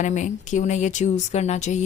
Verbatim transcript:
में कि उन्हें ये चूज़ करना चाहिए